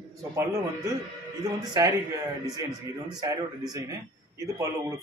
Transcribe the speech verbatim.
so பல்லு வந்து இது வந்து சாரீ டிசைன்ஸுங்க, இது வந்து சாரியோட டிசைனு, இது பல்லு உங்களுக்கு